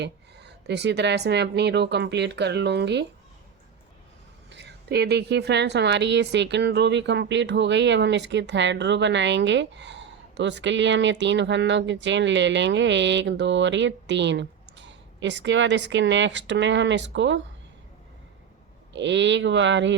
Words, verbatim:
तो इसी तरह से मैं अपनी रो कंप्लीट कर लूँगी। तो ये देखिए फ्रेंड्स, हमारी ये सेकंड रो भी कंप्लीट हो गई। अब हम इसकी थर्ड रो बनाएंगे। तो उसके लिए हम ये तीन फंदों की चेन ले लेंगे, एक दो और ये तीन। इसके बाद इसके नेक्स्ट में हम इसको एक बार ही